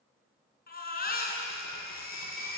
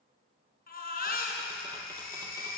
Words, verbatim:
(no speech)